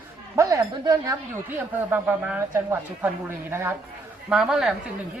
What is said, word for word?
มะแหลมเพื่อนๆครับอยู่ที่อำเภอบางปะมาจังหวัดสุพรรณบุรีนะครับมามะแหลมสิ่งหนึ่งที่